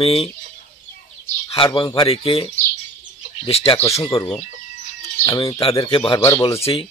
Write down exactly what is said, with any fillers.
আমি হারবাং ফাঁড়িকে দৃষ্টি আকর্ষণ করব। আমি তাদেরকে বারবার বলেছি